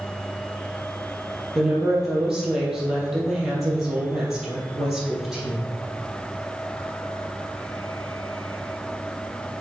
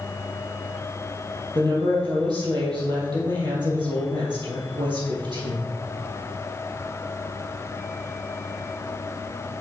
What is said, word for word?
The number of fellow slaves left in the hands of his old master was fifteen.